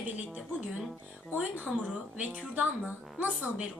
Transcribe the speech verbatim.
Birlikte bugün oyun hamuru ve kürdanla nasıl bir